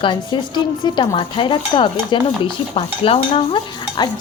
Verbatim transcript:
কনসিস্টেন্সিটা মাথায় রাখতে হবে যেন বেশি পাতলাও না হয় আর